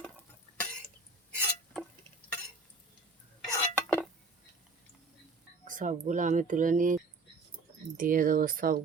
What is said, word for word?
সবগুলো আমি তুলে নিয়ে দিয়ে দেবো সব